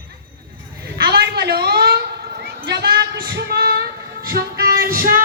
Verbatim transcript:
আবার বলো জবা কুসুম শঙ্কার